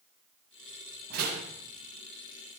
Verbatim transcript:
(no speech)